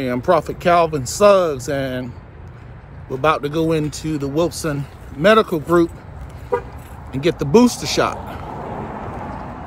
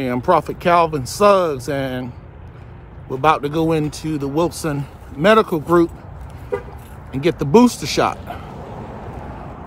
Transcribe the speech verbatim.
I'm Prophet Calvin Suggs, and we're about to go into the Wilson Medical Group and get the booster shot.